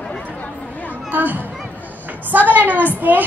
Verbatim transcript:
सबैलाई नमस्ते।